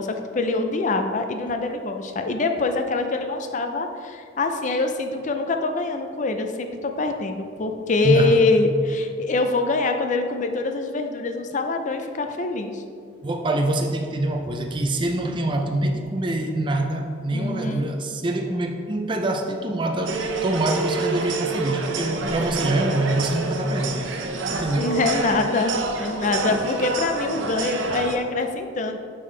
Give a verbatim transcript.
só que tipo, ele odiava e do nada ele gosta. E depois aquela que ele gostava, assim, aí eu sinto que eu nunca tô ganhando com ele, eu sempre tô perdendo, porque eu vou ganhar quando ele comer todas as verduras no saladão e ficar feliz. Vo- Olha, você tem que entender uma coisa, que se ele não tem o hábito nem de comer nada, nenhuma verdura, se ele comer um pedaço de tomate, tomate você vai dever estar feliz, porque pra você não, você não está perdendo. Entendeu? É nada, é nada, porque pra mim o ganho é ir acrescentando.